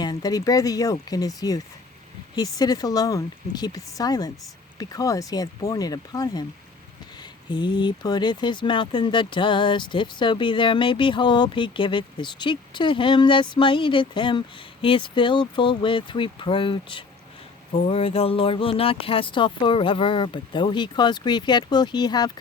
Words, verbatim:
that he bear the yoke in his youth. He sitteth alone, and keepeth silence, because he hath borne it upon him. He putteth his mouth in the dust, if so be there may be hope. He giveth his cheek to him that smiteth him. He is filled full with reproach. For the Lord will not cast off forever, but though he cause grief, yet will he have